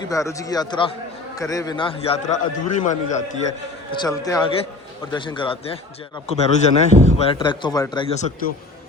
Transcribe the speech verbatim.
भैरव जी की यात्रा करे बिना यात्रा अधूरी मानी जाती है। तो चलते हैं आगे और दर्शन कराते हैं। जय आपको भैरव जाना है वाया ट्रैक तो वाया ट्रैक जा सकते हो,